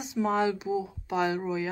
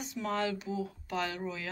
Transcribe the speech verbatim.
Das Malbuch Ball Royal.